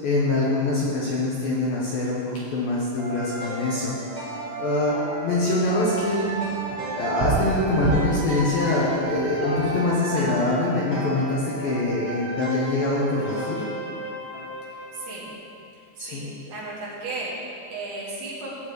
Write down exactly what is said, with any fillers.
En algunas ocasiones tienden a ser un poquito más duras con eso. Ah, mencionabas que has tenido como alguna experiencia, eh, un poquito más desagradable, me me comentaste que te habían llegado a corregir. Sí, Sí. sí, la verdad que, eh, sí fue